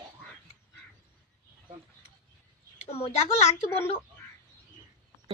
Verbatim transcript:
মজা তো লাগছে বন্ধু।